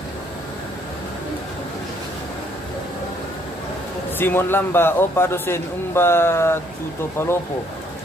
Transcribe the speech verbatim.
Simon Lamba, Opa Dosen, Umba Tuto Palopo.